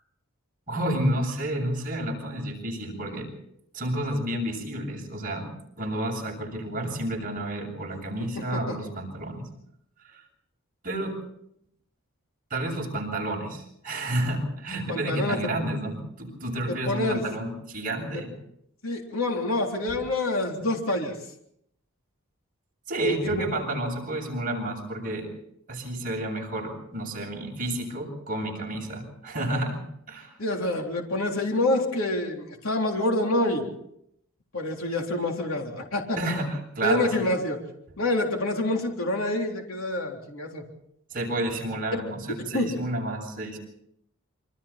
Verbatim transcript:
Uy, no sé, no sé, me la pones difícil porque son cosas bien visibles. O sea, cuando vas a cualquier lugar siempre te van a ver o la camisa o los pantalones. Pero tal vez los pantalones. Depende de qué tan Pantalones, te, grandes, ¿no? ¿Tú, tú te te refieres a un pones, pantalón gigante? sí, no, no, no, serían unas dos tallas. Sí, creo que pantalón se puede simular más porque así se vería mejor, no sé, mi físico con mi camisa. Sí, o sea, le pones ahí, no, es que estaba más gordo, ¿no? Y por eso ya estoy más delgado. Estoy en Claro, el sí. gimnasio. No, y le te pones un buen cinturón ahí y ya queda chingazo. Se puede disimular, ¿no? Se, se disimula más, sí.